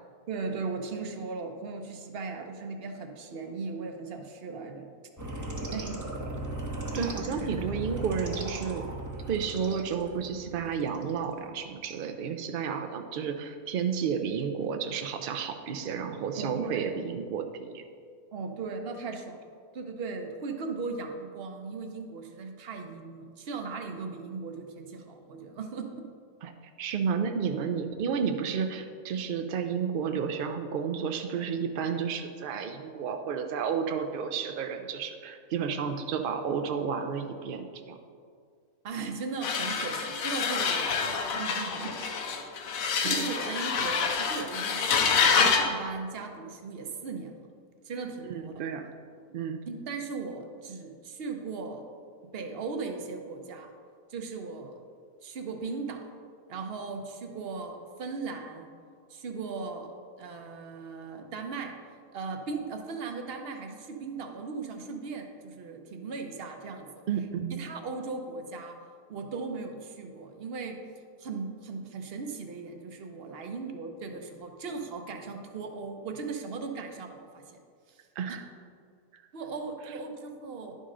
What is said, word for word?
对对对，我听说了，我朋友去西班牙都是那边很便宜，我也很想去来着。哎，对，好像挺多英国人就是退休了之后会去西班牙养老呀什么之类的，因为西班牙好像就是天气也比英国就是好像好一些，然后消费也比英国低。哦，对，那太爽了。对对对，会更多阳光，因为英国实在是太阴了，去到哪里都比英国这个天气好，我觉得。是吗？那你呢？你因为你不是就是在英国留学然后工作，是不是一般就是在英国或者在欧洲留学的人，就是基本上就把欧洲玩了一遍这样？哎，真的很可惜，真的是我，嗯，因为我在英国，其实我在英国上班加读书也四年了，真的挺多嗯，的。对呀，嗯但是我只去过北欧的一些国家，就是我去过冰岛，然后去过芬兰，去过呃丹麦，呃冰呃芬兰和丹麦还是去冰岛的路上顺便就是停了一下这样子。嗯嗯其他欧洲国家我都没有去过，因为很很很神奇的一点就是我来英国这个时候正好赶上脱欧，我真的什么都赶上了，我发现。脱欧脱欧之后，